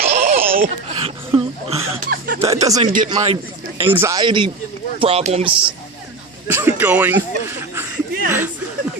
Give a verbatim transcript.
Oh! That doesn't get my anxiety problems going. Yes.